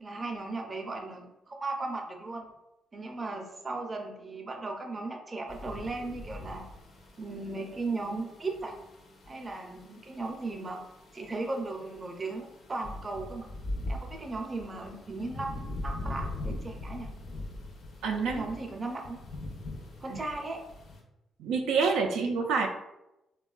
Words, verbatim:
Là hai nhóm nhạc đấy, gọi là, không ai qua mặt được luôn. Thế nhưng mà sau dần thì bắt đầu các nhóm nhạc trẻ bắt đầu lên, như kiểu là, ừm, mấy cái nhóm Beat à, hay là cái nhóm gì mà chị thấy còn được nổi tiếng toàn cầu cơ mà. Em có biết cái nhóm gì mà hình như năm năm bạn để trẻ nhỉ? À, cái nhóm gì có năm bạn không? Con trai ấy. bê tê ét hả chị? Có phải